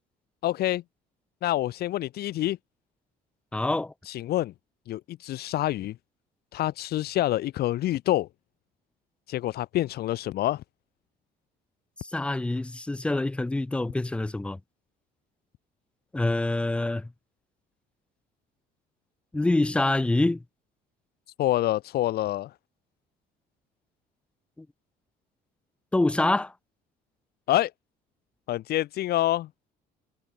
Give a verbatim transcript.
OK，那我先问你第一题，好，请问有一只鲨鱼，它吃下了一颗绿豆，结果它变成了什么？鲨鱼吃下了一颗绿豆，变成了什么？呃，绿鲨鱼。错了，错了。豆沙。哎，很接近哦。